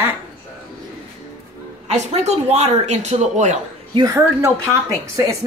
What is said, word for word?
I sprinkled water into the oil. You heard no popping, so it's